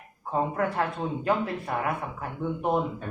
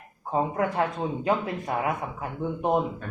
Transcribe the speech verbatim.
ของประชาชนย่อมเป็นสาระสำคัญเบื้องต้น